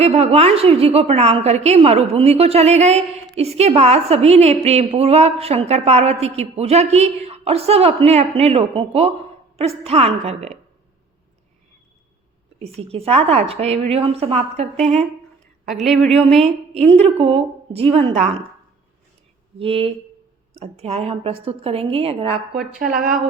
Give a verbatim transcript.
वे भगवान शिव जी को प्रणाम करके मरुभूमि को चले गए। इसके बाद सभी ने प्रेम पूर्वक शंकर पार्वती की पूजा की और सब अपने अपने लोकों को प्रस्थान कर गए। इसी के साथ आज का ये वीडियो हम समाप्त करते हैं। अगले वीडियो में इंद्र को जीवन दान ये अध्याय हम प्रस्तुत करेंगे। अगर आपको अच्छा लगा हो